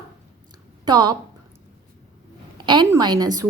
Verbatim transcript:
top n minus